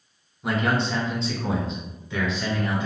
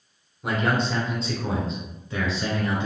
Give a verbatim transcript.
Like young Samson sequoias, they are sending out their